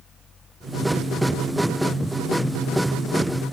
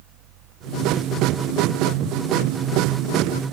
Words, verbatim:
(no speech)